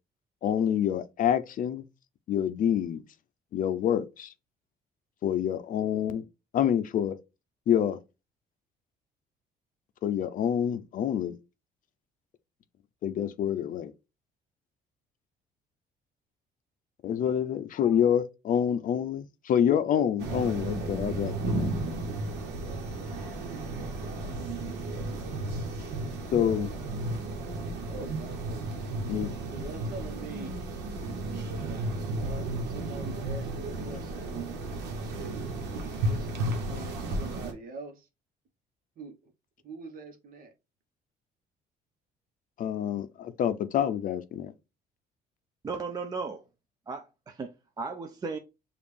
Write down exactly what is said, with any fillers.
only your actions, your deeds, your works for your own, I mean for your for your own only. I think that's worded right. That's what it is. For your own only. For your own only. That's what I got. So somebody else? Who who was asking that? Uh, I thought Patah was asking that. No, no, no, no. I I was saying